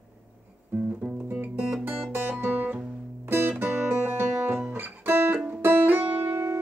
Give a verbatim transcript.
(no speech)